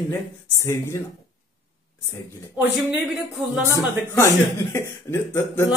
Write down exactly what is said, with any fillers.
Yine sevgilin sevgili. O cümleyi bile kullanamadık. Hani